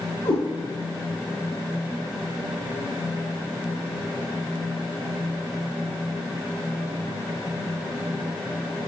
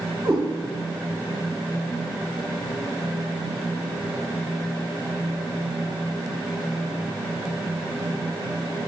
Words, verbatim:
(no speech)